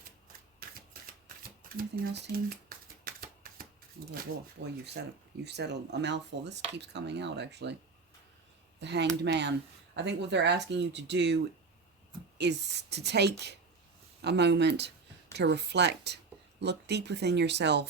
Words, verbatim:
Anything else, team? Oh boy, you've said a, you've said a, a mouthful. This keeps coming out, actually. The Hanged Man. I think what they're asking you to do is to take a moment to reflect, look deep within yourself,